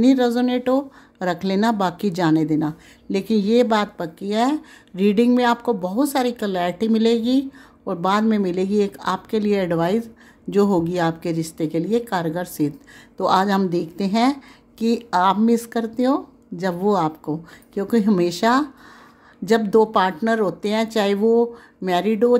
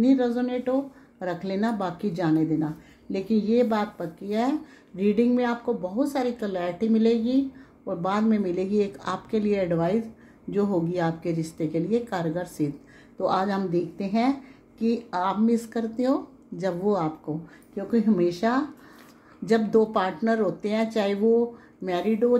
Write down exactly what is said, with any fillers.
नहीं रेजोनेट हो रख लेना, बाकी जाने देना। लेकिन ये बात पक्की है, रीडिंग में आपको बहुत सारी क्लैरिटी मिलेगी और बाद में मिलेगी एक आपके लिए एडवाइस जो होगी आपके रिश्ते के लिए कारगर सिद्ध। तो आज हम देखते हैं कि आप मिस करते हो जब वो आपको, क्योंकि हमेशा जब दो पार्टनर होते हैं, चाहे वो मैरिड हो